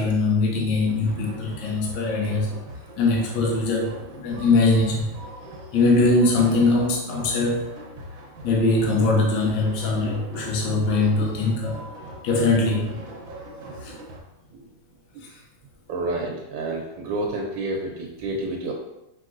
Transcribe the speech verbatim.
and uh, meeting a new people can inspire ideas and expose wizard and imagination. Even doing something outs- outside, maybe comfort zone helps or like pushes your brain to think uh, differently. Right, and growth and creativity, creativity